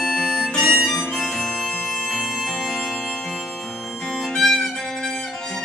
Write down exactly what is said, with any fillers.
(no speech)